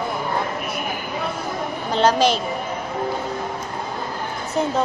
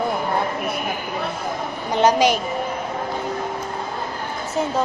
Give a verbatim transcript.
Malamig. Kasi